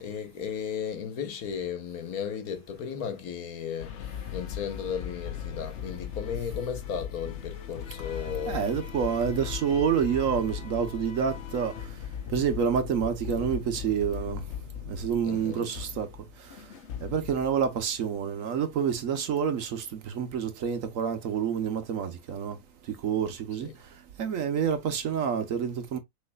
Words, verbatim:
E, e invece m- mi avevi detto prima che non sei andato all'università, quindi come com'è stato il percorso? Eh, dopo eh, da solo io mi- da autodidatta, per esempio la matematica non mi piaceva, no? È stato un Mhm. grosso ostacolo. Eh, perché non avevo la passione, no? Dopo invece da solo mi sono, stu- mi son preso trenta quaranta volumi di matematica, no? Tutti i corsi così. Sì. E me- mi era appassionato, ero diventato